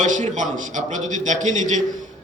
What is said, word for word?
বয়সের মানুষ আপনারা যদি দেখেন এই যে